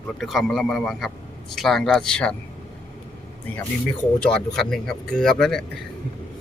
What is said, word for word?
รถด้วยความระมัดระวังครับทางลาดชันนี่ครับมีไมโครจอดอยู่คันหนึ่งครับเกือบแล้วเนี่ย